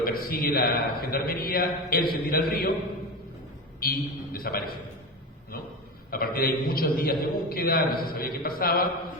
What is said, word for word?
Lo persigue la gendarmería, él se tira al río y desaparece, ¿no? A partir de ahí muchos días de búsqueda, no se sabía qué pasaba,